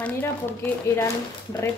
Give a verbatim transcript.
manera porque eran re